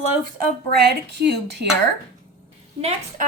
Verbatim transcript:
loaves of bread cubed here. Next,